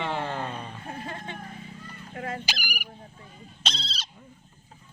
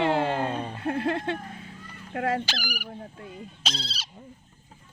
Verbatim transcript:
Ah. Karaan tong ibon na to eh. Hmm.